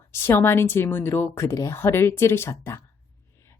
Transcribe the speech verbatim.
시험하는 질문으로 그들의 허를 찌르셨다.